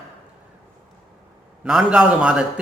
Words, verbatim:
நான்காவது மாதத்தில்